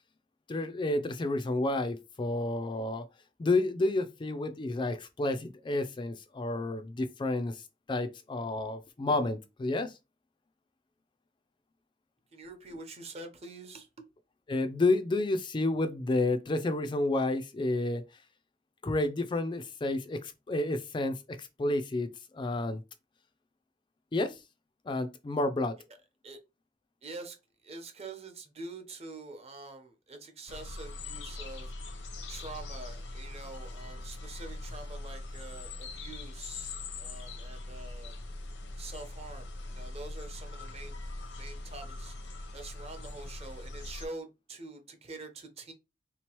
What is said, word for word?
There, uh, there's a reason why. For do do you feel it is an explicit essence or different types of moment? Yes. Can you repeat what you said, please? Uh, do do you see with the Trece reason why uh, create different essays, ex, uh, sense explicit and yes, and more blood? It, yes, it's because it's due to um, its excessive use of trauma. You know, um, specific trauma like uh, abuse um, and uh, self harm. You know, those are some of the main main topics that surround the whole show, and it's showed to to cater to teen.